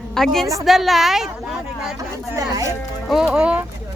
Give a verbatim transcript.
Against the light? Oo.